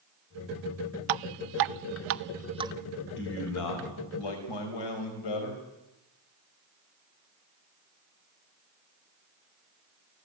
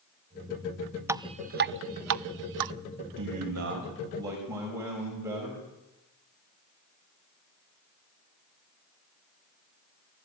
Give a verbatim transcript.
Do you not like my wailing better?